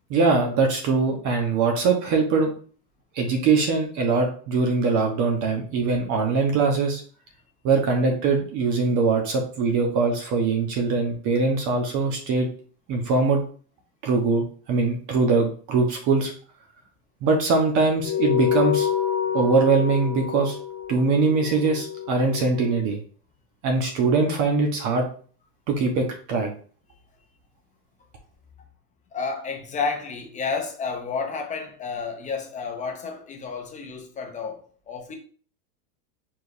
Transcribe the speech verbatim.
Yeah, that's true. And WhatsApp helped education a lot during the lockdown time. Even online classes were conducted using the WhatsApp video calls for young children. Parents also stayed informed through go- I mean through the group schools. But sometimes it becomes overwhelming because too many messages aren't sent in a day, and students find it's hard to keep a track. Uh, exactly. Yes. Uh, what happened? Uh, yes. Uh, WhatsApp is also used for the office